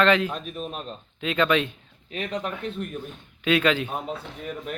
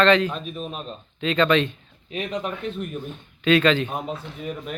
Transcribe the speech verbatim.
ਹੈਗਾ ਜੀ। ਹਾਂਜੀ ਦੋ ਨਾਗਾ। ਠੀਕ ਹੈ ਬਾਈ। ਇਹ ਤਾਂ ਤੜਕੇ ਸੂਈ ਆ ਬਾਈ। ਠੀਕ ਹੈ ਜੀ। ਹਾਂ ਬਸ ਜੇ